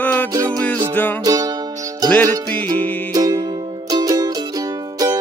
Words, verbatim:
The wisdom, let it be.